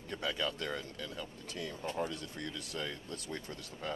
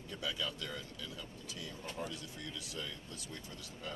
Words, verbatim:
get back out there and, and help the team? How hard is it for you to say, let's wait for this to pass?